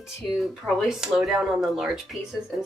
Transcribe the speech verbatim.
to probably slow down on the large pieces and